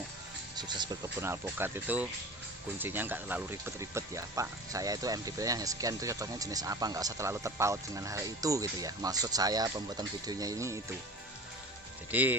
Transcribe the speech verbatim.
Sukses berkebun alpukat itu kuncinya nggak terlalu ribet-ribet ya Pak, saya itu M D P-nya hanya sekian, itu cocoknya jenis apa, nggak usah terlalu terpaut dengan hal itu gitu ya. Maksud saya pembuatan videonya ini itu. Jadi